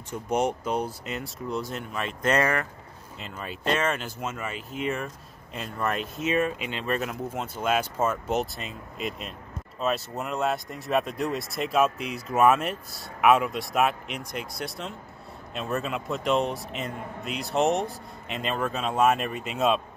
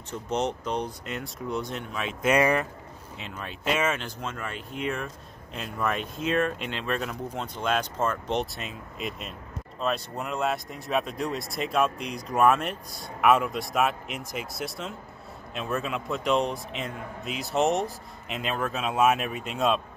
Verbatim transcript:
to bolt those in, screw those in right there and right there, and there's one right here and right here, and then we're going to move on to the last part, bolting it in. All right, so one of the last things you have to do is take out these grommets out of the stock intake system, and we're going to put those in these holes, and then we're going to line everything up.